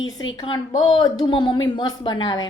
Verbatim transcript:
શ્રીખંડ બધું મમ્મી મસ્ત બનાવે.